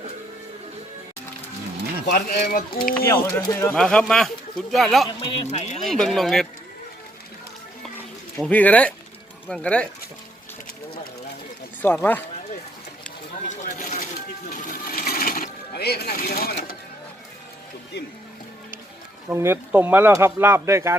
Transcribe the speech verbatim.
ควันเองมากู้มาครับมาสุดยอดแล้วเบิ่งน้องเน็ตของพี่ก็ได้นั่งก็ได้สอนมาน้องเน็ตต้มมาแล้วครับลาบได้การ